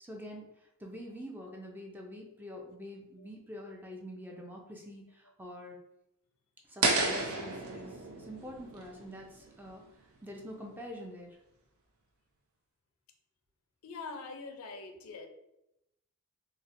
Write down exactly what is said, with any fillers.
So again, the way we work and the way the way, prior, way we prioritize maybe a democracy or something else is, is, is important for us, and that's uh, there is no comparison there. Yeah, you're right. Yeah.